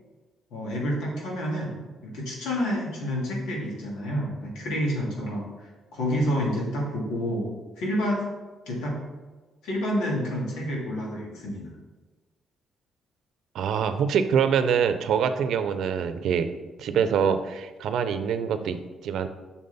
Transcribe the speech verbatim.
어 앱을 딱 켜면은 이렇게 추천해 주는 책들이 있잖아요. 네, 큐레이션처럼. 거기서 인제 딱 보고 필 받 이렇게 딱 필 받는 그런 책을 골라서 읽습니다. 아, 혹시 그러면은 저 같은 경우는 이게 집에서 가만히 있는 것도 있지만